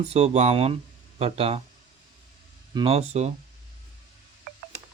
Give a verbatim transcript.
सौ बावन बटा नौ सौ